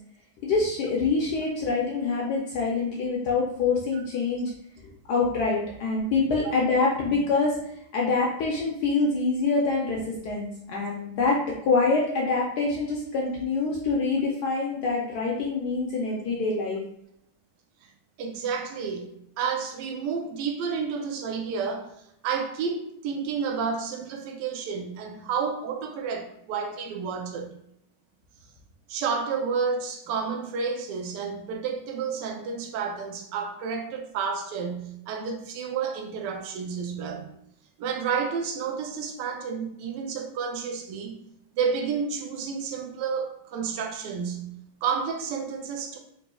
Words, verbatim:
It just sh- reshapes writing habits silently without forcing change outright. And people adapt because adaptation feels easier than resistance. And that quiet adaptation just continues to redefine that writing means in everyday life. Exactly. As we move deeper into this idea, I keep thinking about simplification and how autocorrect quietly rewards it. Shorter words, common phrases, and predictable sentence patterns are corrected faster and with fewer interruptions as well. When writers notice this pattern, even subconsciously, they begin choosing simpler constructions. Complex sentences